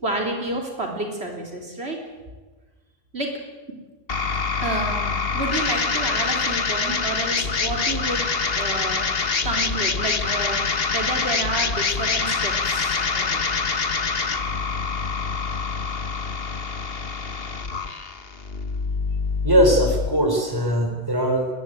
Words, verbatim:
quality of public services, right? Like, uh, would you like to add a few points, or else what you would uh, conclude, like uh, whether there are different steps? Yes, of course, uh, there are